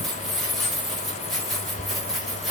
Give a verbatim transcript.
(no speech)